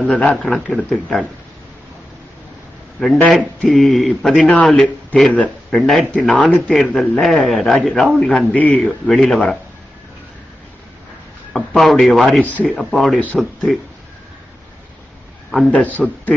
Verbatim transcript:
கணக்கு எடுத்துக்கிட்டாங்க. ரெண்டாயிரத்தி பதினாலு தேர்தல் ரெண்டாயிரத்தி நாலு தேர்தலில் ராஜ ராகுல் காந்தி வெளியில வர அப்பாவுடைய வாரிசு, அப்பாவுடைய சொத்து, அந்த சொத்து